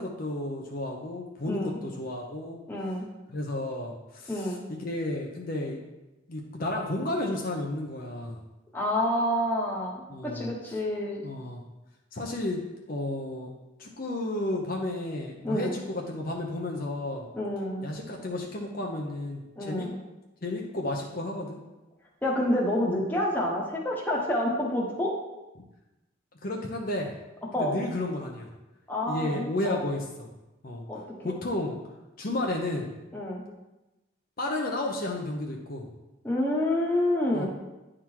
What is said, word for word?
것도 좋아하고 보는 음. 것도 좋아하고 음. 그래서 음. 이게 근데 나랑 공감해줄 사람이 없는 거야. 아, 그치, 어, 그치. 어, 사실 어 축구 밤에 뭐 해외 응, 축구 같은 거 밤에 보면서 응, 야식 같은 거 시켜 먹고 하면은 응. 재밌 재밌고 맛있고 하거든. 야, 근데 너무 늦게 하지 않아? 새벽에 하지 않아, 보통? 그렇긴 한데 근데 늘 어. 그런 건 아니야. 아, 이게 오해하고 어. 있어. 어, 어떡해. 보통 주말에는 응. 빠르면 아홉 시에 하는 경기도 있고 음. 어,